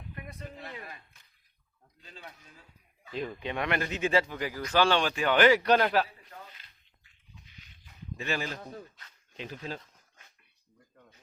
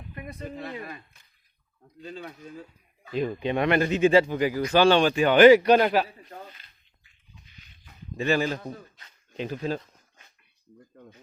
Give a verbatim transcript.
Yo, cameraman tadi tidak buka ke sana mati ha. Eh, kau nak? Dilihat ni lah. Keng tu pun.